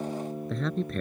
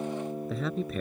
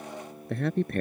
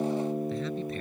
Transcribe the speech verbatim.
The happy pair